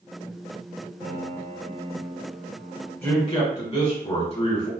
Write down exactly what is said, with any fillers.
Jim kept this for three or four